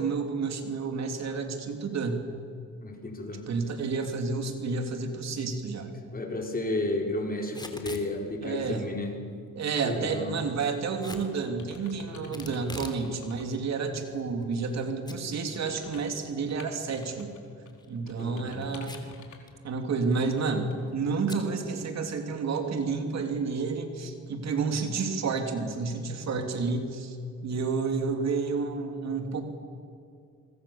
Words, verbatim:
o meu, meu, meu mestre era de quinto dan. Quinto dan. Tipo, ele, ele, ia fazer os, ele ia fazer pro sexto já. Vai pra ser grão-mestre pra poder aplicar é, exame, né? É, até, mano, vai até o nono dan. Não tem ninguém no nono dan atualmente, mas ele era tipo, já tava indo pro sexto e eu acho que o mestre dele era sétimo. Então era, era uma coisa. Mas, mano, nunca vou esquecer que eu acertei um golpe limpo ali nele e pegou um chute forte, mano. Foi um chute forte ali. E eu, eu ganhei um, um pouco.